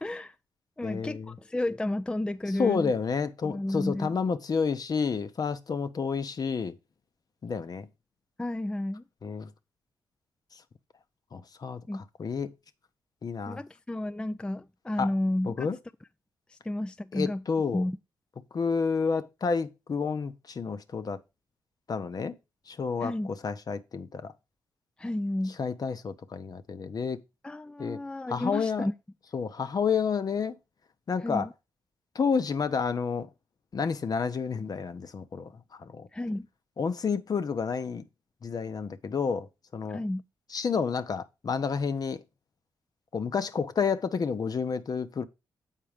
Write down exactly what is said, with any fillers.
えまあ、結構ー、強い球飛んでくそうだるよね。と、そうそう、球なので。も強いし、ファーストも遠いし、だよね。はいはい。えー、そうだよ。あ、サード、かっこいい。いいな。脇さんはなんか、ああ、の、部活僕とかしてましたか、えっ学校の？と、僕は体育音痴の人だったのね。小はい。学校最初入ってみたら。はいはい。機械体操とか苦手で。で、で、ああ、い母親、ましたね。そう、母親がね、なんはい。か、当時まだあの、何せななじゅうねんだいなんで、その頃は。あの、はい。温水プールとかない時代なんだけど、その、はい。市のなんか真ん中辺に、こう昔国体やった時のごじゅうメートルプール